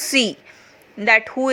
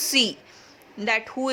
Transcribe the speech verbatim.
see that who